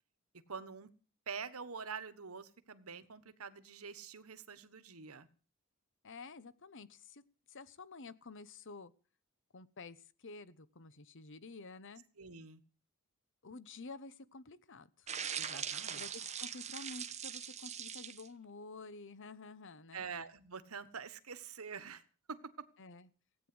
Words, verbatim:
E quando um pega o horário do outro, fica bem complicado digestir o restante do dia. É, exatamente. Se se a sua manhã começou com o pé esquerdo, como a gente diria, né, Sim, o dia vai ser complicado. Você vai ter que exatamente. se concentrar muito para você conseguir estar de bom humor e né. É, vou tentar esquecer. É.